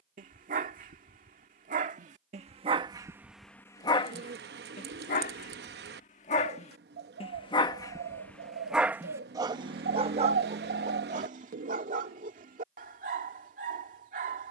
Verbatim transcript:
(no speech)